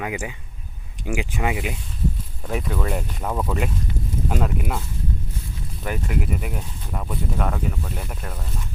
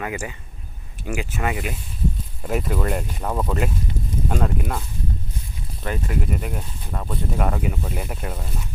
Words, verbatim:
ಚೆನ್ನಾಗಿದೆ, ಹಿಂಗೆ ಚೆನ್ನಾಗಿರಲಿ, ರೈತರಿಗೆ ಒಳ್ಳೆಯ ಲಾಭ ಕೊಡಲಿ ಅನ್ನೋದಕ್ಕಿಂತ ರೈತರಿಗೆ ಜೊತೆಗೆ ಲಾಭದ ಜೊತೆಗೆ ಆರೋಗ್ಯನೂ ಕೊಡಲಿ ಅಂತ ಕೇಳ್ಕೊಳ್ಳೋಣ.